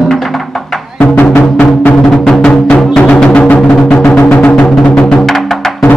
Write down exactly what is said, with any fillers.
(no speech)